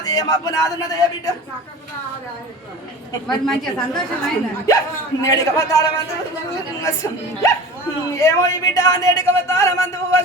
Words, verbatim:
మరి మంచిగా సంతోషమైన నేడిక అవతారమందు ఏమో ఈ బిడ్డ నేడిక అవతారమందు